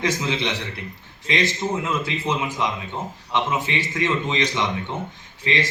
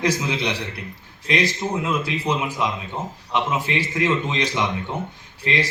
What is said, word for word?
Is middle class editing. Face two இன்னும் ஒரு three four மந்த்ஸில் ஆரம்பிக்கும். அப்புறம் ஃபேஸ் த்ரீ ஒரு டூ இயர்ஸில் ஆரம்பிக்கும். ஃபேஸ்